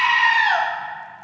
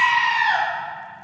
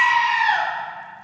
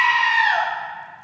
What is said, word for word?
(no speech)